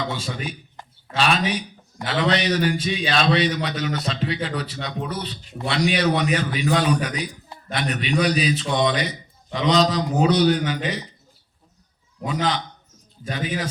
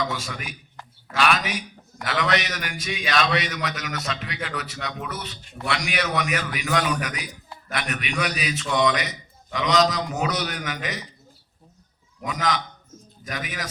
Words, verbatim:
వస్తుంది. కానీ నలభై ఐదు నుంచి యాభై ఐదు మధ్యలో ఉన్న సర్టిఫికెట్ వచ్చినప్పుడు one year one year renewal ఉంటుంది. దాన్ని రెన్యువల్ చేయించుకోవాలి. తర్వాత మూడోది ఏంటంటే మొన్న జరిగిన